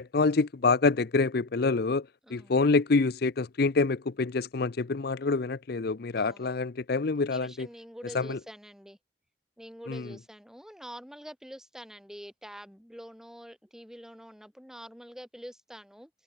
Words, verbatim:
టెక్నాలజీకి బాగా దగ్గరైపోయి పిల్లలు ఈ హ్మ్. ఫోన్‌లు ఎక్కువ యూజ్ చేయటం, స్క్రీన్ టైమ్ ఎక్కువ పెంచేసుకోమని చెప్పిన మాటలు కూడా వినట్లేదు. మీరు అవును. అట్లాంటి టైంలో మీరు ఈ అలాంటి విషయం నేను గూడా సమయంలో జూసానండి. నేను గూడా హ్మ్. జూసాను. నార్మల్‌గా పిలుస్తానండి. ట్యాబ్‌లోనో, టీవీలోనో ఉన్నప్పుడు నార్మల్‌గా పిలుస్తాను.